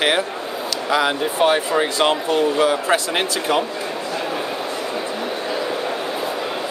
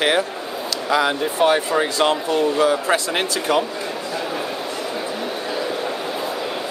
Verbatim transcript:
here, and if I, for example, uh, press an intercom,